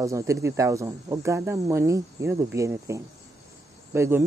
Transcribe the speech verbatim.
thousand, thirty thousand. Oh God, that money, you know, go be anything. But it go